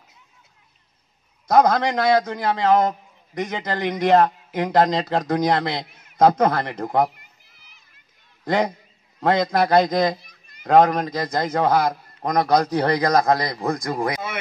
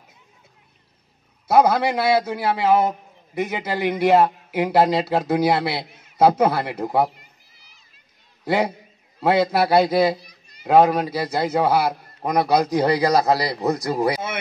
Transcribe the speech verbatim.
तब हमें नया दुनिया में आओ, डिजिटल इंडिया, इंटरनेट कर दुनिया में, तब तो हमें ढुको ले। मैं इतना कह के गवर्नमेंट के जय जोहार, कोनो गलती हो गया खाले भूल चूक हुए।